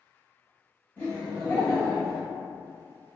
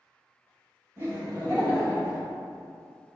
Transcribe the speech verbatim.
(no speech)